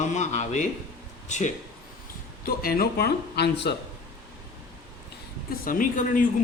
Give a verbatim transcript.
આવે છે. તો એનો પણ આન્સર કે સમીકરણ યુગ્મ